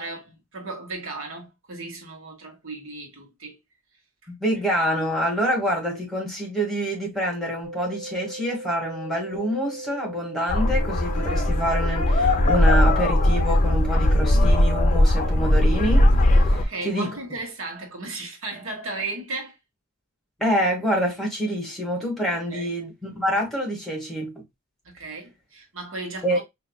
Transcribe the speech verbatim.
proprio vegano, così sono tranquilli tutti. Vegano, allora guarda, ti consiglio di, di prendere un po' di ceci e fare un bell'hummus abbondante, così potresti fare un, un aperitivo con un po' di crostini, hummus e pomodorini. Ok, Ti molto dico, interessante come si fa esattamente. eh, guarda, è facilissimo, tu Ok. prendi un barattolo di ceci Ok, ma quelli già e cotti?